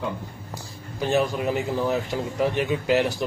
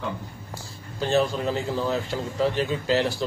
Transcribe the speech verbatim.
ਪੰਜਾਬ ਸਰਕਾਰ ਨੇ ਇੱਕ ਨਵਾਂ ਐਕਸ਼ਨ ਕੀਤਾ, ਜੇ ਕੋਈ ਪੈਲਸ